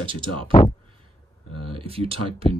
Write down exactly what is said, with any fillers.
set it up. Uh, if you type in